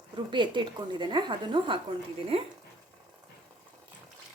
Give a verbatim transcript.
ರುಬ್ಬಿ ಎತ್ತಿ ಇಟ್ಕೊಂಡಿದ್ದೇನೆ, ಅದನ್ನು ಹಾಕ್ಕೊತಿದ್ದೀನಿ.